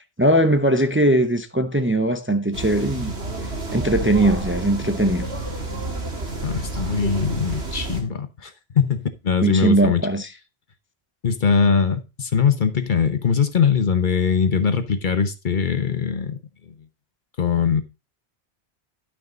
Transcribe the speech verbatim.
No, y me parece que es contenido bastante chévere y entretenido, o sea, es entretenido. Ah, está muy, muy chimba. Nada, Muy sí me gusta chimba, mucho. parce. Está, suena bastante ca- como esos canales donde intentan replicar este con